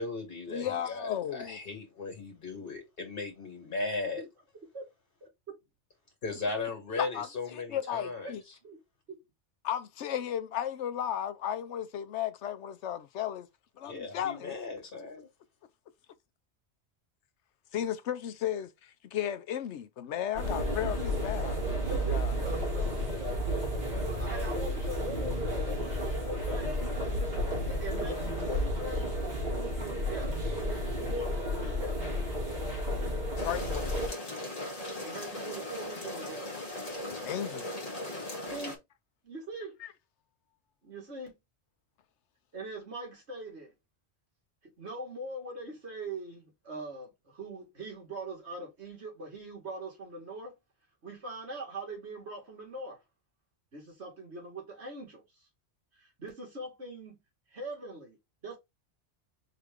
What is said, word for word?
ability that he got. I Yo. hate when he do it. It make me mad because I done read it I'm so sitting many here like, times. I'm sitting here, I ain't gonna lie, I ain't want to say mad because I ain't want to sound jealous, but I'm Yeah, I be jealous. mad, son. See, the scripture says you can't have envy, but man, I got a prayer on this man. I swear to God. Sorry, angel. See, you see, you see, and as Mike stated, no more will they say, uh, who he who brought us out of Egypt, but he who brought us from the north. We find out how they're being brought from the north. This is something dealing with the angels. This is something heavenly. That's